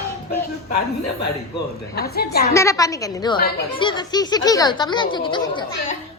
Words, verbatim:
पानी नै पाडी को हुन्छ ना ना पानी खाने दो सी सी ठीक हो तमे जान्छ कि त